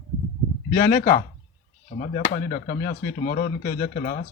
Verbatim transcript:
Bianeka. Kama dia apa ni Doctor Mia sweet tomorrow nke oja kelas.